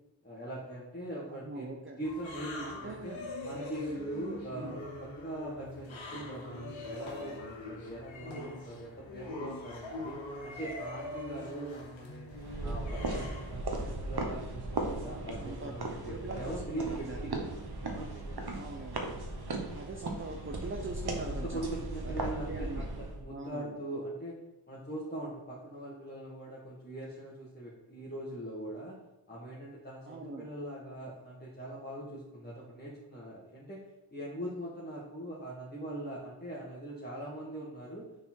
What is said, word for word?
ఆహ్, ఎలా అంటే ఆహా! ఒకటి ఓకే. జీవితంలో నేర్పించిందంటే మనకి వీళ్ళు ఆహ్, కొత్తగా పరిచయం వ్యక్తులు ఎలా ఆలోచిస్తారు? ఎలా మాట్లాడతారు? ఎంత ప్రేమగా ఉంటారనేది అంటే ఆర్థికంగా మనల్ని ఆహ్, మన పరిస్థితుల్లో ఎలా చూసుకుంటారు? ఎలా బాధ్యతలు ఎవరు తెలియని వ్యక్తి. అదే సొంత కొడుకులా చూసుకున్నారు సొంత కదా! చ కొడుకుని చిన్నగా అంటే అట్లా ఆ! ముద్దాడుతూ అంటే మనం చూస్తా ఉంటాం. పక్కన వాళ్ళ పిల్లల్ని గూడా కొంచెం ఈర్ష్యగా చూసే వ్యక్తి ఈ రోజుల్లో గూడా ఆమేంటంటే తన సొంత అవును. పిల్లల్లాగా అంటే చాలా బాగా చూసుకుంది. అదొకటి నేర్చుకున్నాను. అంటే ఈ అనుభూతి మొత్తం నాకు ఆ నది వల్ల అంటే ఆ నదిలో చాలామంది ఉన్నారు.